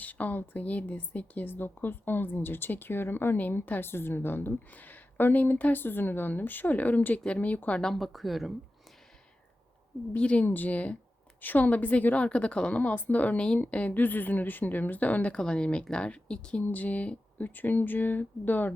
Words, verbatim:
beş, altı, yedi, sekiz, dokuz, on zincir çekiyorum. Örneğimin ters yüzünü döndüm. Örneğimin ters yüzünü döndüm. Şöyle örümceklerime yukarıdan bakıyorum. Birinci, şu anda bize göre arkada kalan ama aslında örneğin düz yüzünü düşündüğümüzde önde kalan ilmekler. İkinci, üçüncü, dördüncü.